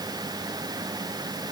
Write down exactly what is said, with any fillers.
(no speech)